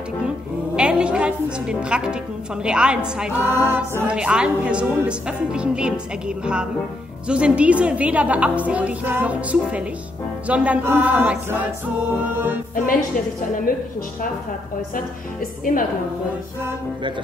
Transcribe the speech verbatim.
Ähnlichkeiten zu den Praktiken von realen Zeitungen und realen Personen des öffentlichen Lebens ergeben haben, so sind diese weder beabsichtigt noch zufällig, sondern unvermeidlich. Ein Mensch, der sich zu einer möglichen Straftat äußert, ist immer glaubwürdig.